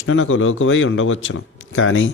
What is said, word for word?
విష్ణునకు లోకువై ఉండవచ్చును. కానీ